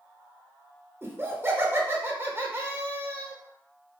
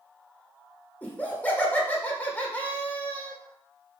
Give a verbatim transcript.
(no speech)